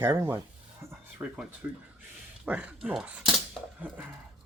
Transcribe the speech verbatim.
Carrying weight? three point two. Nice.